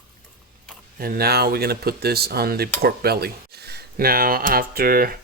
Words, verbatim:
And now we're gonna put this on the pork belly. Now after